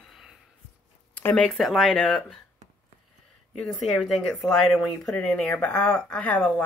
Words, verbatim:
it makes it light up. You can see everything gets lighter when you put it in there, but I, I have a